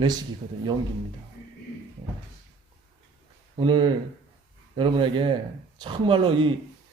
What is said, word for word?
레시피거든, 연기입니다. 오늘 여러분에게 정말로 이